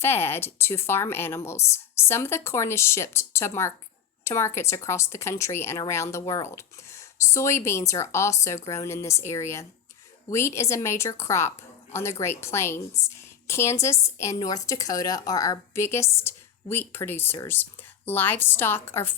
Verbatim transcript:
fed to farm animals. Some of the corn is shipped to, mar- to markets across the country and around the world. Soybeans are also grown in this area. Wheat is a major crop on the Great Plains. Kansas and North Dakota are our biggest wheat producers. Livestock are